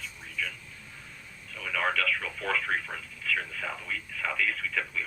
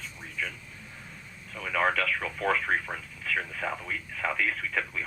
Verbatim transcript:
region. So in our industrial forestry, for instance, here in the south southeast, we typically